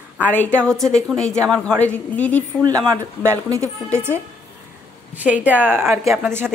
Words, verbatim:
আর এইটা হচ্ছে দেখুন এই যে আমার ঘরে লিলি ফুল আমার ব্যালকনিতে ফুটেছে, সেইটা আর কি আপনাদের সাথে